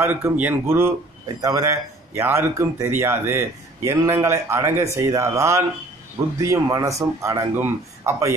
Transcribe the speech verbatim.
யாருக்கும் என் குரு தவிர யாருக்கும் தெரியாது. எண்ணங்களை அடங்க செய்தாதான் புத்தியும் மனசும் அடங்கும். அப்ப